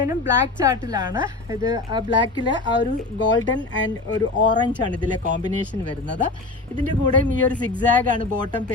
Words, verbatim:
Black ചാർട്ടിലാണ് ഇത്. ബ്ലാക്കില് ആ ഒരു ഗോൾഡൻ ആൻഡ് ഒരു ഓറഞ്ച് ആണ് ഇതിലെ കോമ്പിനേഷൻ വരുന്നത്. ഇതിന്റെ കൂടെ ഈ ഒരു സിക്സാഗ് ആണ് ബോട്ടം